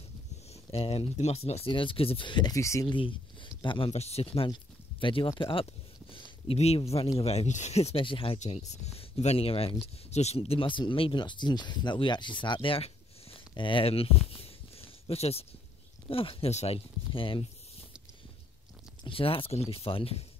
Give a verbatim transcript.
Um, they must have not seen us, because if, if you've seen the Batman versus Superman video I put up, you'd be running around, especially hijinks, running around. So they must have maybe not seen that we actually sat there, um, which is, oh, it was fine. Um, so that's going to be fun.